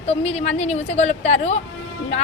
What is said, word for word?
తొమ్మిది మందిని ఉసిగొలుపుతారు.